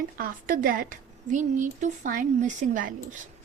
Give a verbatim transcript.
And after that we need to find missing values.